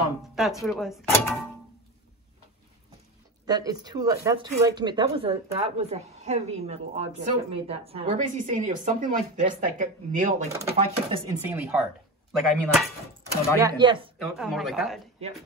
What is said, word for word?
Um, that's what it was. That is too light. That's too light to make. That was a that was a heavy metal object so that made that sound. We're basically saying it was something like this that got nailed. Like if I kick this insanely hard, like I mean, like no, not yeah, even. Yes. No, oh more like God. that. Yep.